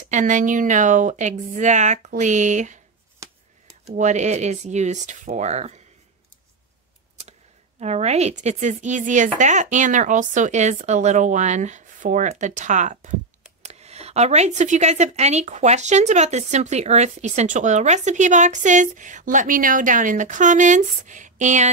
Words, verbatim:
and then you know exactly what it is used for. All right, it's as easy as that, and there also is a little one for the top. All right, so if you guys have any questions about the Simply Earth Essential Oil Recipe Boxes, let me know down in the comments. And